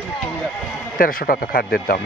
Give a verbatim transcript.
তেরোশো টাকা খাদ্যের দাম।